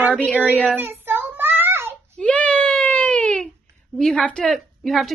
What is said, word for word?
Barbie area. So much. Yay! You have to, you have to